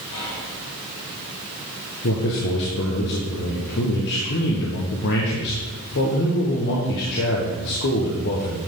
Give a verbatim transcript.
Dorcas voiced visibly, who screamed among the branches, while innumerable monkeys chattered and scolded above him.